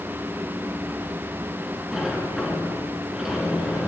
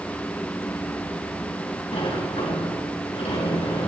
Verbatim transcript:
(no speech)